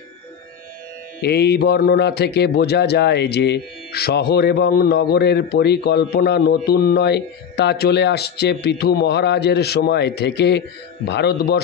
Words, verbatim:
এই বর্ণনা থেকে বোঝা যায় যে শহর এবং নগরের পরিকল্পনা নতুন নয়, তা চলে আসছে পৃথু মহারাজের সময় থেকে। ভারতবর্ষ